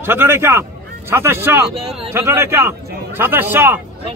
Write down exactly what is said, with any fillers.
সাতশো টাকা সাতাশশো সাতশো টাকা সাতাশশো